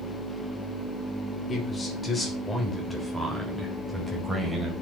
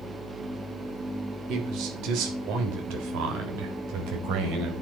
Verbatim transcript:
He was disappointed to find that the grain